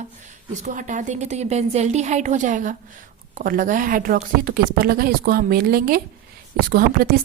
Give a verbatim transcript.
इसको हटा देंगे तो ये बेंजल्डिहाइड हो जाएगा। और लगा है हाइड्रोक्सी, तो किस पर लगा है, इसको हम मेन लेंगे, इसको हम प्रति